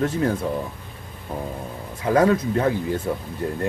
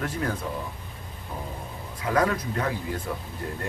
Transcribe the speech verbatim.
떨어지면서 어, 산란을 준비하기 위해서 이제